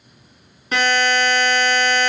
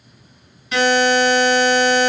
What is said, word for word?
(no speech)